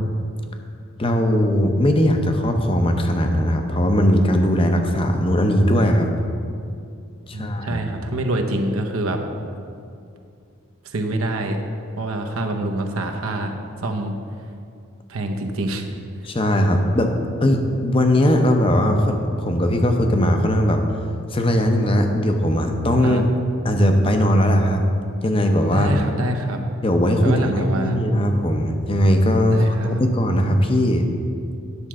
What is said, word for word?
เราไม่ได้อยากจะครอบครองมันขนาดนั้นนะครับเพราะว่ามันมีการดูแลรักษานู่นอันนี้ด้วยครับใช่ใช่ครับถ้าไม่รวยจริงก็คือแบบซื้อไม่ได้เพราะว่าค่าบำรุงรักษาค่าซ่อมแพงจริงใช่ครับแบบเอ้ยวันเนี้ยเราแบบว่าผมกับพี่ก็คุยกันมาค่อนข้างแบบสักระยะหนึ่งแล้วเดี๋ยวผมอ่ะต้องๆครับอาจจะไปนอนแล้วล่ะครับยังไงแบบว่าได้ครับได้ครับเดี๋ยวไว้คุยไว้วันหกันใหม่ลังเดี๋ยวมานะครับผมยังไงก็ได้ครับต้องไปก่อนนะครับพี่